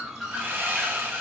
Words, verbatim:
(no speech)